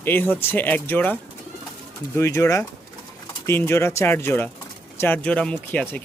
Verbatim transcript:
এই হচ্ছে এক জোড়া, দুই জোড়া, তিন জোড়া, চার জোড়া চার জোড়া মুখী আছে।